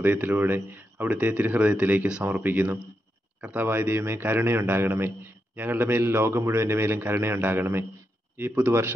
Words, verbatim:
ഹൃദയത്തിലൂടെ അവിടുത്തെ തിരുഹൃദയത്തിലേക്ക് സമർപ്പിക്കുന്നു. കർത്താവായ ദൈവമേ, കരുണയുണ്ടാകണമേ. ഞങ്ങളുടെ മേലും ലോകം മുഴുവൻ്റെ മേലും കരുണയുണ്ടാകണമേ. ഈ പുതുവർഷം